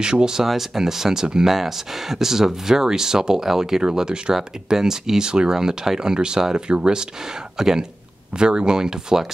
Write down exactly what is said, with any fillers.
visual size and the sense of mass. This is a very supple alligator leather strap. It bends easily around the tight underside of your wrist. Again, very willing to flex.